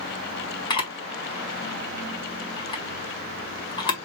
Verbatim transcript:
(no speech)